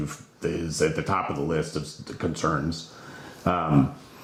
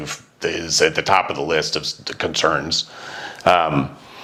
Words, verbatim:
is at the top of the list of concerns. Um,